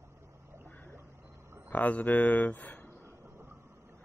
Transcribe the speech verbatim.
Positive.